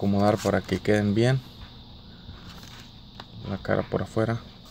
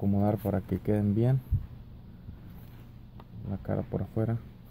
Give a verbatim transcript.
acomodar para que queden bien la cara por afuera.